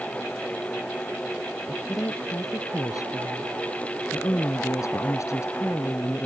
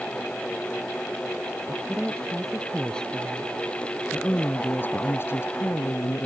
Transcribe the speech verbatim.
Oppure qualche pesca. Mm, riesco a vestirti in